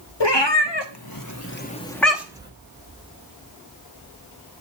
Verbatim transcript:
(no speech)